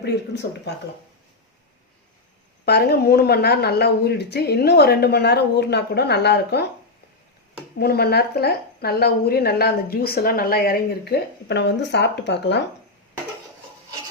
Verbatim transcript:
எப்படி இருக்குன்னு சொல்லிட்டு பார்க்கலாம். பாருங்கள், மூணு மணி நேரம் நல்லா ஊறிடுச்சு. இன்னும் ஒரு ரெண்டு மணி நேரம் ஊறினா கூட நல்லாயிருக்கும். மூணு மணி நேரத்தில் நல்லா ஊறி நல்லா அந்த ஜூஸ் எல்லாம் நல்லா இறங்கியிருக்கு. இப்போ நம்ம வந்து சாப்பிட்டு பார்க்கலாம்.